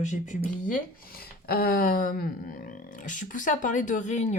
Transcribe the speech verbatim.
j'ai publié. Euh, je suis poussée à parler de réunion.